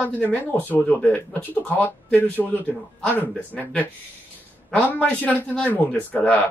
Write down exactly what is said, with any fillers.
感じで目の症状で、まあ、ちょっと変わってる症状っていうのがあるんですね。で、あんまり知られてないもんですから、